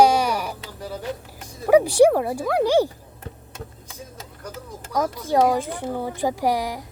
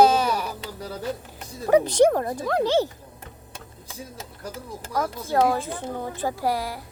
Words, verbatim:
Burada bir şey var acaba ne? At ya şunu çöpe.